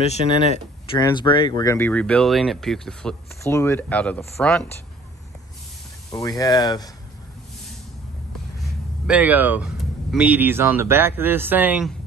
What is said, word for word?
Mission in it, trans brake. We're going to be rebuilding it, puke the fl fluid out of the front. But we have big old meaties on the back of this thing.